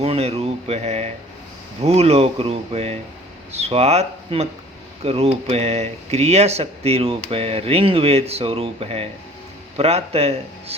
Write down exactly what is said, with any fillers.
गुण रूप है, भूलोक रूप है, स्वात्मक रूप है, क्रिया शक्ति रूप है, ऋग्वेद स्वरूप है, प्रातः